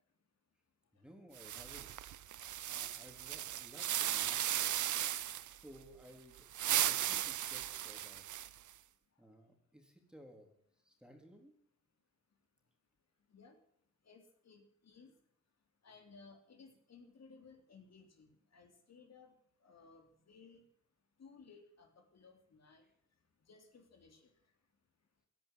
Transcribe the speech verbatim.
No, I haven't. Uh, I'd lo- love to know. So I definitely check for that. Uh, is it a standalone? Yeah, yes, it is, and uh, it is incredible engaging. I stayed up uh, way too late a couple of nights just to finish it.